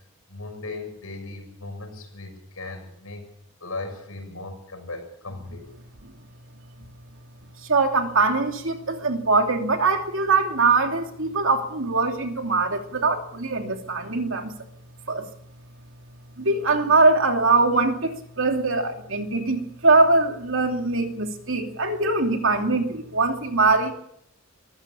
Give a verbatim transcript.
Mundane daily moments with can make life feel more compa- complete. Sure, companionship is important, but I feel that nowadays people often rush into marriage without fully understanding themselves first. Being unmarried allow one to express their identity, travel, learn, make mistakes, and grow independently. Once you marry,